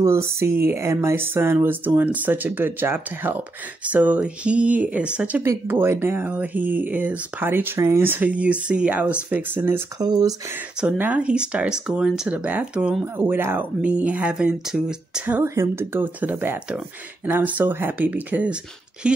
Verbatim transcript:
will see, and my son was doing such a good job to help. So he is such a big boy now. He is potty trained. So you see I was fixing his clothes. So now he starts going to the bathroom without me having to tell him to go to the bathroom. And I'm so happy because he